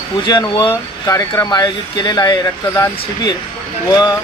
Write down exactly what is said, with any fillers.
पूजन व कार्यक्रम आयोजित केलेला आहे. रक्तदान शिबिर व